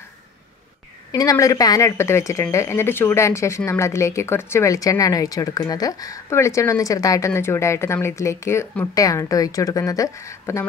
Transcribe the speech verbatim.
ഇനി നമ്മളൊരു പാൻ അടുപ്പത്ത് വെച്ചിട്ടുണ്ട്. എന്നിട്ട് ചൂടായതിന് ശേഷം നമ്മൾ അതിലേക്ക് കുറച്ച് വെളിച്ചെണ്ണയാണ് ഒഴിച്ചു കൊടുക്കുന്നത്. അപ്പോൾ വെളിച്ചെണ്ണ ഒന്ന് ചെറുതായിട്ടൊന്ന് ചൂടായിട്ട് നമ്മൾ ഇതിലേക്ക് മുട്ടയാണ് കേട്ടോ ഒഴിച്ചു കൊടുക്കുന്നത്. അപ്പോൾ നമ്മൾ